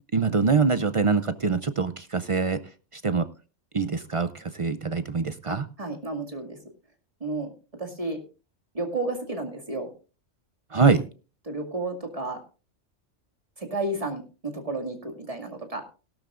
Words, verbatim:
今どのような状態なのかっていうのをちょっとお聞かせしてもいいですか？お聞かせいただいてもいいですか？はい、まあ、もちろんです。もう私、旅行が好きなんですよ。はい。と旅行とか、世界遺産のところに行くみたいなのとか。